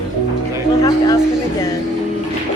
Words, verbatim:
We'll have to ask him again.